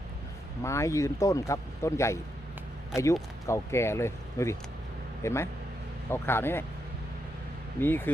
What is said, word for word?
ไม้ยืนต้นครับต้นใหญ่อายุเก่าแก่เลยดูดิเห็นไหมขาวๆนี่เนี่ยนี่คือ